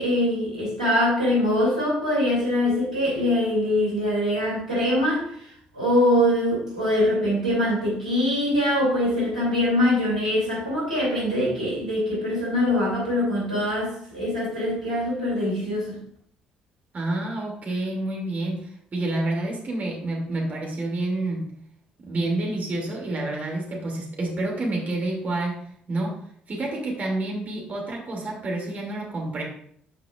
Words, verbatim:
eh, estaba cremoso, podría ser a veces que le, le, le agregan crema o, o de repente mantequilla o puede ser también mayonesa, como que depende de qué, de qué persona lo haga, pero con todas esas tres queda súper delicioso. Ah, ok, muy bien. Oye, la verdad es que me, me, me pareció bien, bien delicioso y la verdad, este, pues es- espero que me quede igual, ¿no? Fíjate que también vi otra cosa, pero eso ya no lo compré.